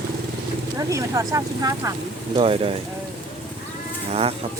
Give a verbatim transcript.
แล้วทีมันถอดสามสิบห้าถังโดยโดยอ่าครับ